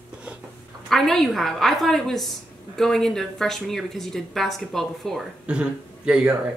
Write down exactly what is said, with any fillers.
I know you have. I thought it was going into freshman year because you did basketball before. Mm-hmm. Yeah, you got it right.